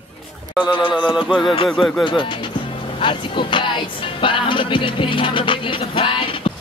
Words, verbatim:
来来来来来来，过过过过过过。